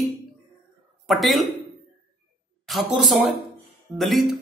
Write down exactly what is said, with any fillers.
Patel Thakur Samaj, Dalit